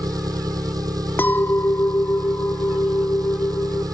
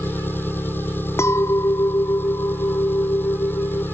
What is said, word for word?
(no speech)